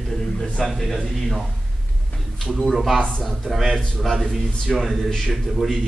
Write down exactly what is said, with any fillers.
per il versante casilino il futuro passa attraverso la definizione delle scelte politiche